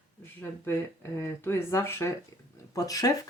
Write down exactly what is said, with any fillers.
żeby, tu jest zawsze podszewka